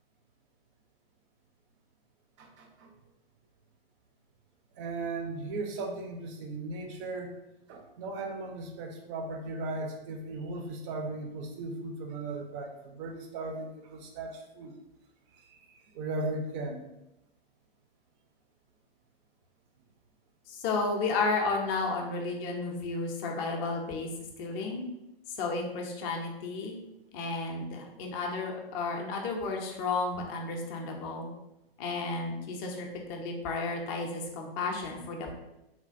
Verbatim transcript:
And here's something interesting. In nature, no animal respects property rights. If a wolf is starving, it will steal food from another pack. If a bird is starving, it will snatch food wherever it can. So we are on now on religion who views survival-based stealing. So in Christianity and in other or in other words, wrong but understandable. And Jesus repeatedly prioritizes compassion for the